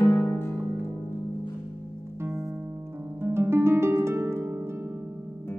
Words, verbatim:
(no speech)